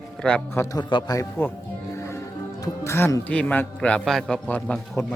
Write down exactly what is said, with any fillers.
กราบขอโทษขออภัยพวกทุกท่านที่มากราบไหว้ขอพรบางคน